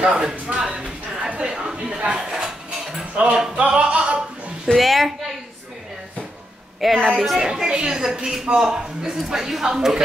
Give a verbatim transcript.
Got it. And I put it on in the back. Oh, oh, oh, oh. Who there? Aaron, not be sure. Take pictures of people. This is what you helped me. Okay.